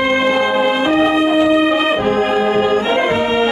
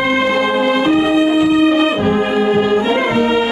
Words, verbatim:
(no speech)